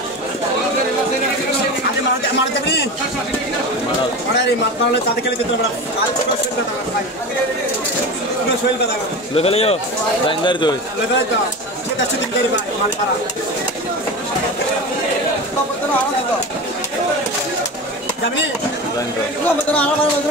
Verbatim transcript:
Jamini.